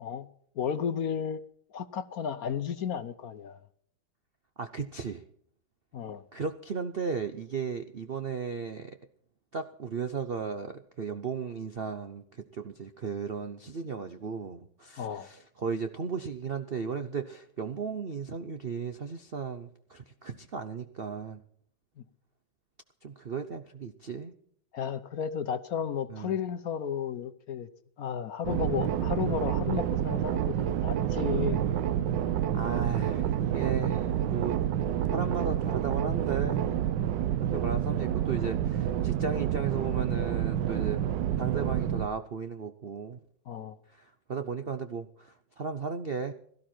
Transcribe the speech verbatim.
어? 월급을 확 깎거나 안 주지는 않을 거 아니야. 아, 그치. 어, 그렇긴 한데, 이게 이번에 딱 우리 회사가 그 연봉 인상 그 좀 이제 그런 시즌이어가지고, 어, 거의 이제 통보식이긴 한데, 이번에 근데 연봉 인상률이 사실상 그렇게 크지가 않으니까, 좀 그거에 대한 그런 게 있지. 야, 그래도 나처럼 뭐 응. 프리랜서로 이렇게, 아, 하루 벌고, 하루 벌어 하루 먹고 사는 사람보다 더 낫지. 아, 이게 뭐 사람마다 다르다고 하는데 그렇게 말하는 사람도 있고 또 이제 직장인 입장에서 보면은 또 이제 상대방이 더 나아 보이는 거고 어, 그러다 보니까 근데 뭐 사람 사는 게